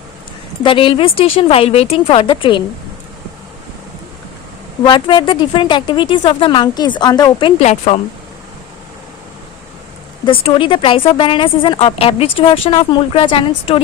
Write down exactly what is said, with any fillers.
The railway station while waiting for the train. What were the different activities of the monkeys on the open platform? The story The Price of Bananas is an abridged version of Mulk Raj Anand's story